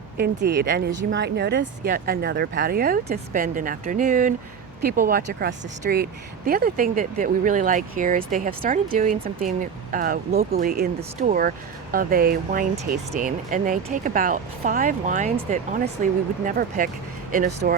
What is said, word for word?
Indeed, and as you might notice, yet another patio to spend an afternoon. People watch across the street. The other thing that, that we really like here is they have started doing something uh, locally in the store of a wine tasting, and they take about five wines that honestly we would never pick in a store